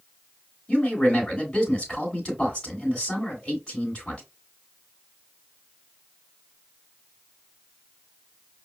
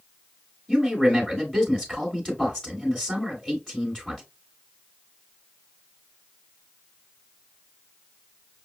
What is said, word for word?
You may remember that business called me to Boston in the summer of eighteen twenty.